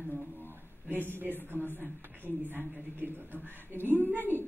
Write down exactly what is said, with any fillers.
あの嬉しいです、この作品に参加できることで。みんなに